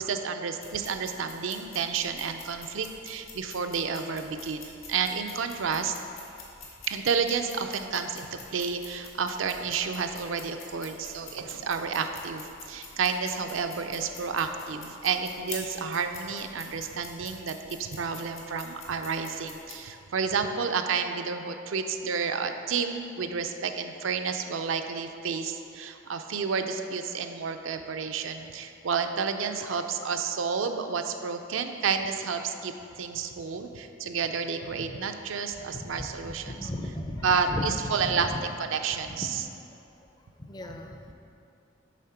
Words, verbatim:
misunderstanding, tension, and conflict before they ever begin. And in contrast, intelligence often comes into play after an issue has already occurred, so it's uh, reactive. Kindness, however, is proactive, and it builds a harmony and understanding that keeps problem from arising. For example, a kind leader who treats their uh, team with respect and fairness will likely face uh, fewer disputes and more cooperation. While intelligence helps us solve what's broken, kindness helps keep things whole. Together, they create not just a smart solutions, but peaceful and lasting connections. Yeah.